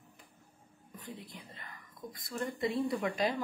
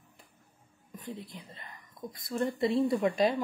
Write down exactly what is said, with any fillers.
ये देखिए खूबसूरत तरीन दुपट्टा है।